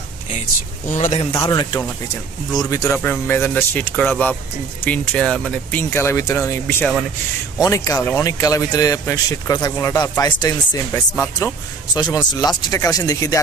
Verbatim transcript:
এই যে ওনারা দেখেন দারুণ একটা ওনা পেয়েছেন, ব্লুর ভিতরে আপনার ম্যাজেন্ডা শেড করা বা প্রিন্ট মানে পিঙ্ক কালার ভিতরে অনেক বিশাল মানে অনেক কালার অনেক কালার ভিতরে আপনার শেড করা থাকবে ওনাটা। আর প্রাইসটা কিন্তু সেম প্রাইস, মাত্র ছয়শো পঞ্চাশ। লাস্ট একটা কালেকশন দেখিয়ে দিই।